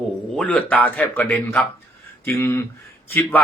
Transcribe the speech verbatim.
โอ้โหเลือดตาแทบกระเด็นครับจึงคิดว่า